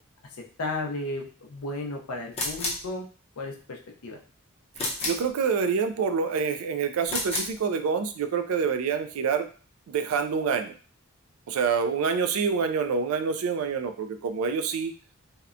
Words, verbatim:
aceptable, bueno para el público? ¿Cuál es tu perspectiva? Yo creo que deberían, por lo, eh, en el caso específico de Guns, yo creo que deberían girar dejando un año. O sea, un año sí, un año no, un año sí, un año no, porque como ellos sí